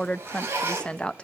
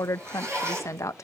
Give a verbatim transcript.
ordered punch to be sent out.